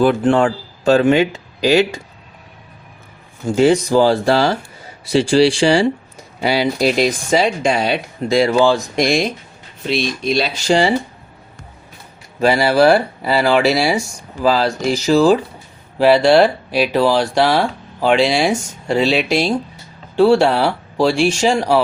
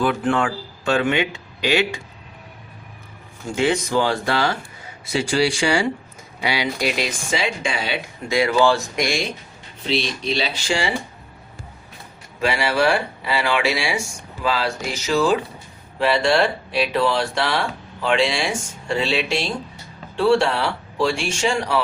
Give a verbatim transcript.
would not permit it. This was the situation, and it is said that there was a free election whenever an ordinance was issued, whether it was the ordinance relating to the position of